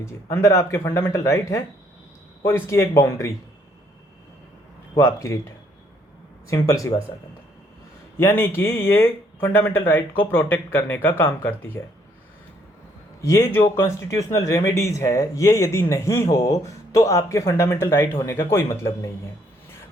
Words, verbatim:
अंदर आपके fundamental right है और इसकी एक बाउंड्री, वो आपकी रिट है, सिंपल सी भाषा के अंदर। यानी कि ये फंडामेंटल राइट को प्रोटेक्ट करने का काम करती है। ये जो कॉन्स्टिट्यूशनल रेमेडीज़ है, ये यदि नहीं हो तो आपके फंडामेंटल राइट होने का कोई मतलब नहीं है।